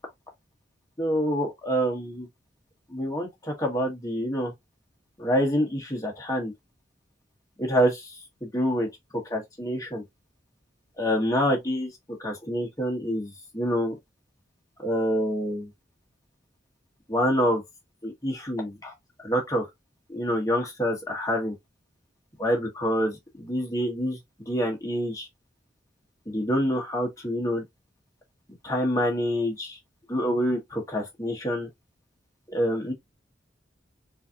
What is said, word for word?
So um, we want to talk about the you know rising issues at hand. It has to do with procrastination. Um, nowadays, procrastination is you know uh, one of the issues a lot of you know youngsters are having. Why? Because this day, this day and age, they don't know how to you know time manage, do away with procrastination. Um,